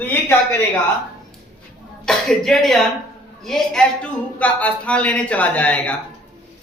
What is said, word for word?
तो ये क्या करेगा, जेड एन ये एच टू का स्थान लेने चला जाएगा।